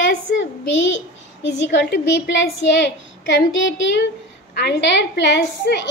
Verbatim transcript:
plus B is equal to B plus A. Commutative under plus